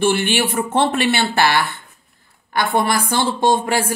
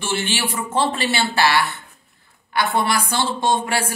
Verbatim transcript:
do livro complementar A Formação do Povo Brasileiro.